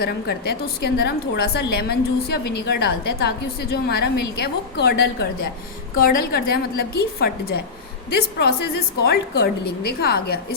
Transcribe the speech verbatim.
गर्म करते हैं तो उसके अंदर हम थोड़ा सा लेमन जूस या विनीगर डालते हैं ताकि उससे जो हमारा मिल्क है वो कर्डल कर जाए। कर्डल कर जाए मतलब कि फट जाए। This process is called curdling. देखा आ गया।